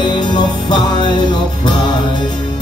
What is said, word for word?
No final prize.